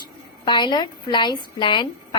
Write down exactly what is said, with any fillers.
Pilot flies plane.